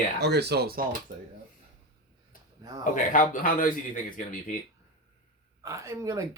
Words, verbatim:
Yeah. Okay, so solid state. Yeah. Now, okay, how how noisy do you think it's gonna be, Pete? I'm gonna